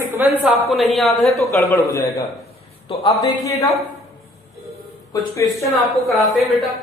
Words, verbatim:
Sequence आपको नहीं याद है तो गड़बड़ हो जाएगा। तो अब देखिएगा कुछ क्वेश्चन आपको कराते हैं बेटा।